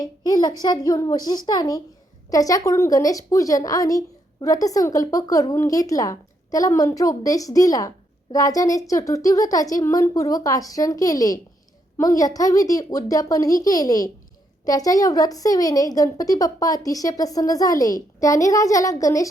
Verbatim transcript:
हे लक्षात घेऊन वशिष्ठाने त्याच्याकडून गणेश पूजन आणि व्रतसंकल्प करून घेतला. त्याला मंत्रोपदेश दिला. राजाने चतुर्थी व्रताचे मनपूर्वक आचरण केले. मग यथाविधी उद्यापनही केले. त्याच्या या व्रतसेवेने गणपती बाप्पा अतिशय प्रसन्न झाले. त्याने राजाला गणेश